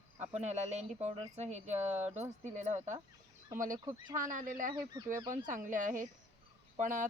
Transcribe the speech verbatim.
आपण याला लेंडी पावडरचा हे डोस दिलेला होता, तर मला खूप छान आलेला आहे, फुटवे पण चांगले आहेत. पण